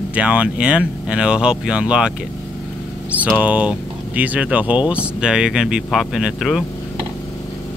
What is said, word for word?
down in, and it will help you unlock it. So these are the holes that you're going to be popping it through.